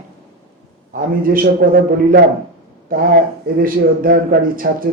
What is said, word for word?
আমি যেসব কথা বলিলাম তাহা এদেশে অধ্যয়নকারী ছাত্র